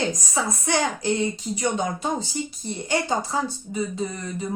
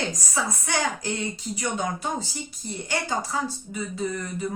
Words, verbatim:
sincère et qui dure dans le temps aussi, qui est en train de, de, de